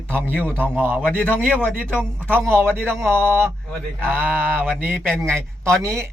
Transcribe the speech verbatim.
ทองหิ้วทองหอวันดีทองหิ้ววันดีทองทองหอวันดีทองหอสวัสดีครับอ่าวันนี้เป็นไงตอนนี้